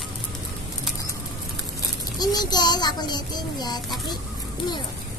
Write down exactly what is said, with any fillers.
Ini guys, aku liatin ya, tapi ini loh.